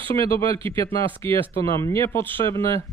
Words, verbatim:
W sumie do belki piętnastki jest to nam niepotrzebne.